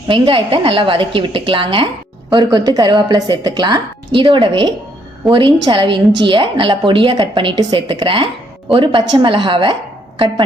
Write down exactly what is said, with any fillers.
வெங்காயத்தை நல்லா வதக்கி விட்டுக்கலாங்க. ஒரு கொத்து கருவேப்பிலை சேர்த்துக்கலாம். இதோடவே ஒரு இன்ச் அளவு இஞ்சியை நல்லா பொடியா கட் பண்ணிட்டு சேர்த்துக்கிறேன். ஒரு பச்சை மிளகாவை கட் பண்ணி